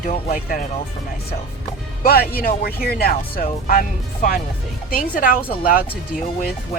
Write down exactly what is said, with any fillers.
don't like that at all for myself. But, you know, we're here now, so I'm fine with it. Things that I was allowed to deal with when